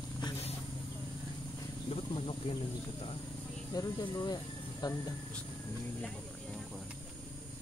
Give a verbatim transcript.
Dapat manok yan lang sa taas. Meron dyan, Luya. Tanda.